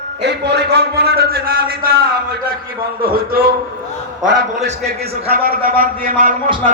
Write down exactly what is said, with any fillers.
এই পরিকল্পনাটা যে না নিতাম ওইটা কি বন্ধ হইতো? ওরা পুলিশকে কিছু খাবার দাবার দিয়ে মাল মশলা